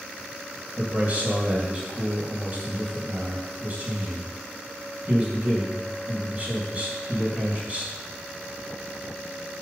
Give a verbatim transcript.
But Bryce saw that his cool, almost indifferent manner was changing. He was beginning, under the surface, to get anxious.